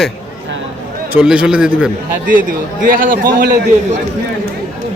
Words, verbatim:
চল্লিশ হলে দিয়ে দিবেন? হ্যাঁ দিয়ে দিব, দুই এক হাজার কম হলেও দিয়ে দিব।